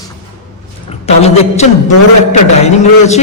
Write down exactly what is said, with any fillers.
তাহলে দেখছেন বড় একটা ডাইনিং রয়েছে,